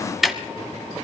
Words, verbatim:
(no speech)